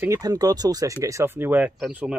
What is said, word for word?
Finger pen, go tool station, get yourself a new uh, pencil, mate.